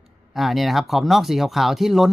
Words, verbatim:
อ่าเนี่ยนะครับขอบนอกสีขาวๆที่ล้น